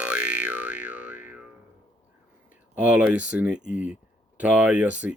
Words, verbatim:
Ala isi ni i, ta yasi